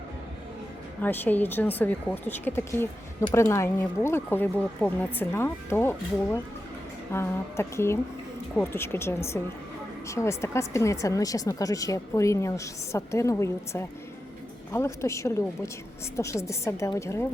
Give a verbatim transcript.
А ще є джинсові курточки такі, ну принаймні були, коли була повна ціна, то були а, такі курточки джинсові. Ще ось така спідниця, ну чесно кажучи, порівняно з сатиновою це, але хто що любить, сто шістдесят дев'ять гривень.